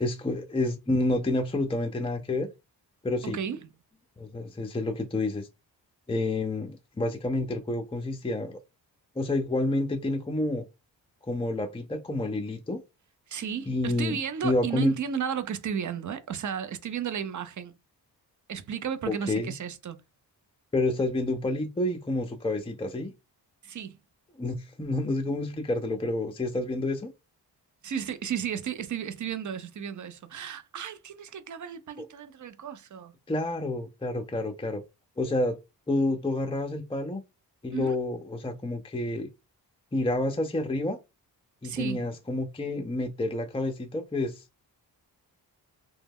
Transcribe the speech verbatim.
Es, cu- es, no tiene absolutamente nada que ver, pero Ok. sí, o sea, es, es lo que tú dices. Em, básicamente el juego consistía, o sea, igualmente tiene como, como la pita, como el hilito, Sí, lo estoy y, y viendo va y no con el, entiendo nada de lo que estoy viendo, ¿eh? O sea, estoy viendo la imagen. Explícame porque no ok, sé qué es esto. pero estás viendo un palito y como su cabecita, ¿sí? Sí, No, no, no sé cómo explicártelo, pero si estás viendo eso, sí, sí, sí, sí, estoy, estoy, estoy viendo eso, estoy viendo eso. ¡Ay, tienes que clavar el palito dentro del coso! claro, claro, claro, claro. O sea, tú, tú agarrabas el palo y lo, Ujú. o sea, como que tirabas hacia arriba y Sí. tenías como que meter la cabecita, pues,